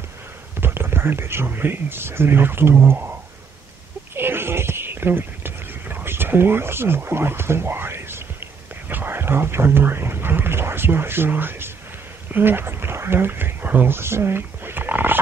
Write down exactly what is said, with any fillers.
But the knowledge remains in of the war. Let me tell you wise. If I had half my brain, I would twice my size. And I would apply everything we're all the same.